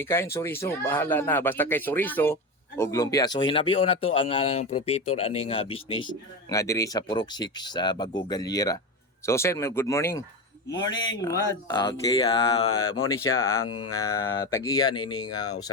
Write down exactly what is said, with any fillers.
Ikain suriso, bahala na. Basta kay suriso o lumpia. So hinabion na to ang uh, proprietor aning uh, business nga diri sa Purok six sa uh, Bago Galiera. So sir, good morning. Morning, Wad. Uh, okay, uh, mo ni siya ang uh, tagiyan ining uh,